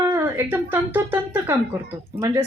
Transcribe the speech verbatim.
एकदम तंतोतंत काम करतो. म्हणजे